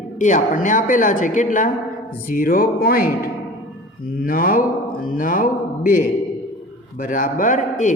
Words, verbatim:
એ આપણને આપેલા છે કેટલા ઝીરો પોઈન્ટ નવ નવ બે બરાબર એક